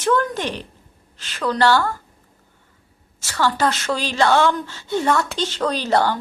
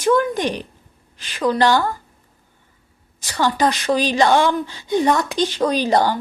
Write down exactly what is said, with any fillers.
চললে সোনা? ছাঁটা সইলাম, লাথি সইলাম,